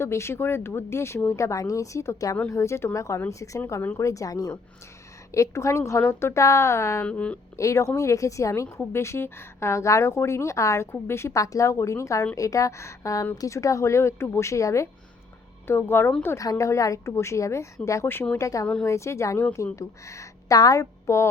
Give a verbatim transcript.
তো বেশি করে দুধ দিয়ে সিমুইটা বানিয়েছি। তো কেমন হয়েছে তোমরা কমেন্ট সেকশানে কমেন্ট করে জানিও। একটুখানি ঘনত্বটা এই রকমই রেখেছি আমি, খুব বেশি গাঢ় করিনি আর খুব বেশি পাতলাও করিনি, কারণ এটা কিছুটা হলেও একটু বসে যাবে। তো গরম তো, ঠান্ডা হলে আরেকটু বসে যাবে। দেখো সিমুইটা কেমন হয়েছে জানিও কিন্তু। তারপর